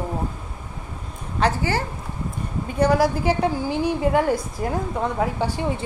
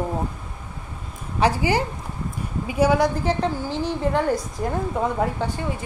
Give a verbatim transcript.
আজকে বিকেলবেলার দিকে একটা মিনি বেড়াল এসছে না তোমাদের বাড়ির পাশে, ওই যে